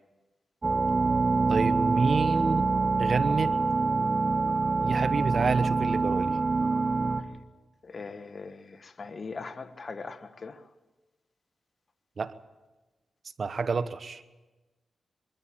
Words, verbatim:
طيب مين غنت يا حبيبي تعالى شوف اللي جرالي؟ آه، اسمها ايه؟ احمد حاجة احمد كده. لا، اسمها حاجة الأطرش.